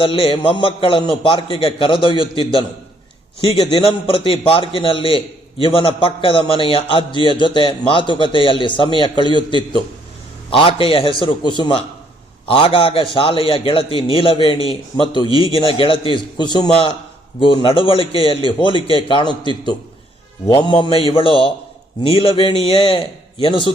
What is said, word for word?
ಮೊಮ್ಮಕ್ಕಳನ್ನು ಪಾರ್ಕಿಗೆ ಕರೆದೊಯ್ಯುತ್ತಿದ್ದನು. ಹೀಗೆ ದಿನಂಪ್ರತಿ ಪಾರ್ಕಿನಲ್ಲಿ ಇವನ ಪಕ್ಕದ ಮನೆಯ ಅಜ್ಜಿಯ ಜೊತೆ ಮಾತುಕತೆಯಲ್ಲಿ ಸಮಯ ಕಳೆಯುತ್ತಿತ್ತು. ಆಕೆಯ ಹೆಸರು ಕುಸುಮ. ಆಗಾಗ ಶಾಲೆಯ ಗೆಳತಿ ನೀಲವೇಣಿ ಮತ್ತು ಈಗಿನ ಗೆಳತಿ ಕುಸುಮಗೂ ನಡವಳಿಕೆಯಲ್ಲಿ ಹೋಲಿಕೆ ಕಾಣುತ್ತಿತ್ತು. ಒಮ್ಮೊಮ್ಮೆ ಇವಳು ನೀಲವೇಣಿಯೇ ಎನಿಸು